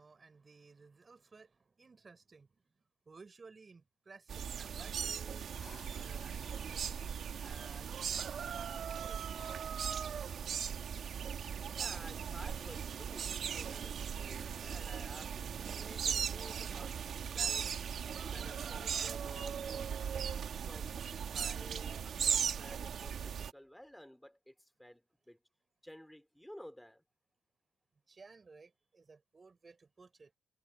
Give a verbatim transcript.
Uh, and the results were interesting, visually impressive, but yeah, I tried for two years and I asked him to remove about that kind of so I thought that it was physical well done, but it's felt a bit generic, you know that. Generic is a good way to put it.